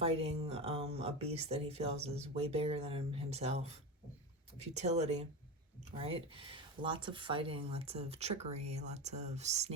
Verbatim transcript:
fighting um, a beast that he feels is way bigger than himself. Futility, right? Lots of fighting, lots of trickery, lots of sneak.